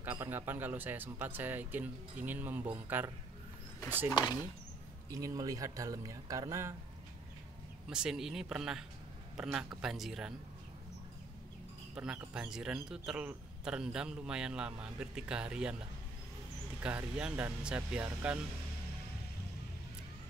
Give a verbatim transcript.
Kapan-kapan kalau saya sempat, saya ingin ingin membongkar mesin ini, ingin melihat dalamnya, karena mesin ini pernah pernah kebanjiran. Pernah kebanjiran itu ter, terendam lumayan lama, hampir tiga harian lah. Tiga harian dan saya biarkan